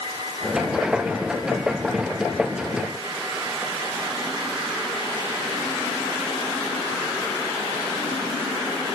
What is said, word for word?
(no speech)